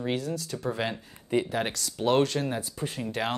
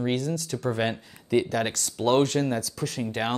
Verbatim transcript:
reasons to prevent the, that explosion that's pushing down